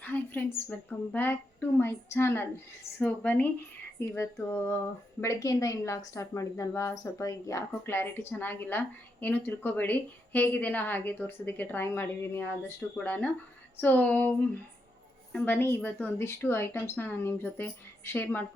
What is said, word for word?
Hi friends, welcome back to my channel. So ಬನ್ನಿ, ಇವತ್ತು ಬೆಳಗ್ಗೆಯಿಂದ ಏನು ವ್ಲಾಗ್ ಸ್ಟಾರ್ಟ್ ಮಾಡಿದ್ನಲ್ವಾ, ಸ್ವಲ್ಪ ಯಾಕೋ ಕ್ಲಾರಿಟಿ ಚೆನ್ನಾಗಿಲ್ಲ, ಏನೂ ತಿಳ್ಕೊಬೇಡಿ. ಹೇಗಿದೆನೋ ಹಾಗೆ ತೋರಿಸೋದಕ್ಕೆ ಟ್ರೈ ಮಾಡಿದ್ದೀನಿ ಆದಷ್ಟು ಕೂಡ. ಸೊ ಬನ್ನಿ, ಇವತ್ತು ಒಂದಿಷ್ಟು ಐಟಮ್ಸ್ನ ನಾನು ನಿಮ್ಮ ಜೊತೆ ಶೇರ್ ಮಾಡ್ಕೊಂಡು